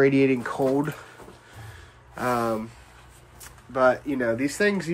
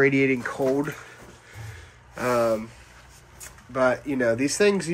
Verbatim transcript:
radiating cold. Um, but, you know, these things...